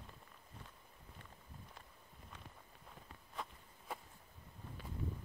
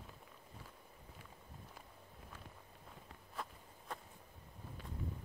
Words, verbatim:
(no speech)